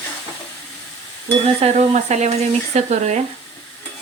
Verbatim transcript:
पूर्ण सर्व मसाल्यामध्ये मिक्स करूया.